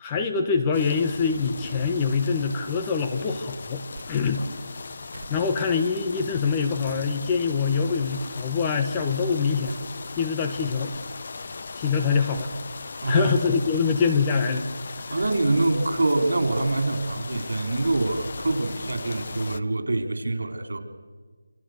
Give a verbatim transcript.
还有一个最主要原因是以前有一阵子咳嗽老不好，然后看了医医生什么也不好，建议我游泳、跑步啊，效果都不明显，一直到踢球，踢球它就好了，所以就这么坚持下来了。那你的那个课让我安排很长时间，如果科普一下，就是说如果对一个新手来说，